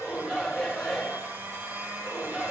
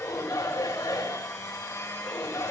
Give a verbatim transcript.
(no speech)